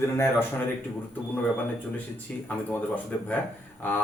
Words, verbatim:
রসায়নের একটি গুরুত্বপূর্ণ ব্যাপার নিয়ে চলে এসেছি। আমি তোমাদের বাসুদেব ভাইয়া।